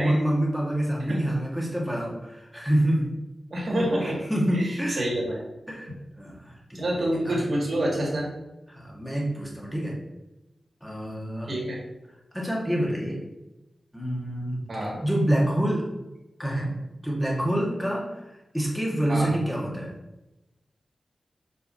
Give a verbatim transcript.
Mummy papa के सामने कि हाँ, मैं कुछ तो पढ़ा हूँ। सही है भाई। हाँ, ठीक चलो है। तुम एक कुछ पूछ लो अच्छा सा। हाँ, मैं एक पूछता हूँ, ठीक है। अ, ठीक है। अच्छा आप ये बताइए, हम्म, हाँ जो ब्लैक होल का है, जो ब्लैक होल का एस्केप वेलोसिटी हाँ। क्या होता है?